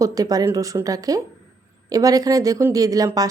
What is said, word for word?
করতে পারেন রসুনটাকে। এবার এখানে দেখুন দিয়ে দিলাম পাঁচ